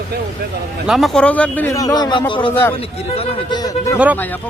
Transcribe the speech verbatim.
লামা করো যাক দিন লামা করো যাক